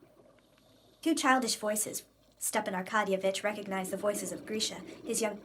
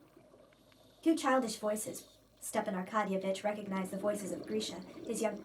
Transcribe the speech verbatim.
Two childish voices. Stepan Arkadyevitch recognized the voices of Grisha, his young